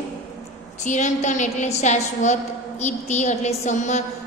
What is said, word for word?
ચિરંતન એટલે શાશ્વત, ઇતિ એટલે સમા